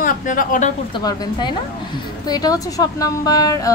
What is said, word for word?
আপনারা অর্ডার করতে পারবেন, তাই না? তো এটা হচ্ছে শপ নাম্বার